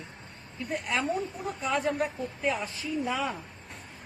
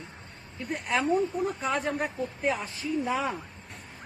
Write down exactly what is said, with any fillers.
কিন্তু এমন কোনো কাজ আমরা করতে আসি না